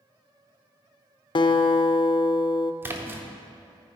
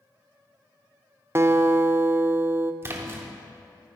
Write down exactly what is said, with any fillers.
(no speech)